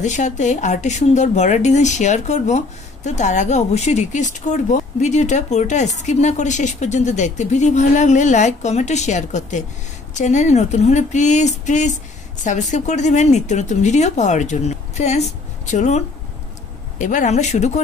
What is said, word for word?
তাদের সাথে আরেকটা সুন্দর বর্ডার ডিজাইন শেয়ার করব। তো তার আগে অবশ্যই রিকোয়েস্ট করব ভিডিওটা পুরোটা স্কিপ না করে শেষ পর্যন্ত দেখতে। ভিডিও ভালো লাগলে লাইক কমেন্ট ও শেয়ার করতে। চ্যানেলে নতুন হলে প্লিজ প্লিজ সাবস্ক্রাইব করে দিবেন নিত্য নতুন ভিডিও পাওয়ার জন্য। ফ্রেন্ডস চলুন এবার আমরা শুরু করি।